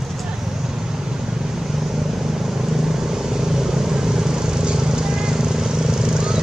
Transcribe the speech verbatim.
(no speech)